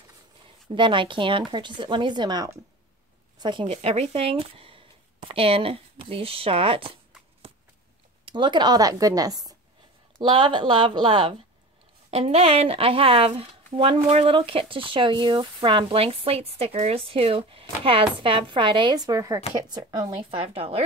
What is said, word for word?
then I can purchase it. Let me zoom out so I can get everything in the shot. Look at all that goodness. Love, love, love. And then I have one more little kit to show you from Blank Slate Stickers, who has Fab Fridays, where her kits are only five dollars.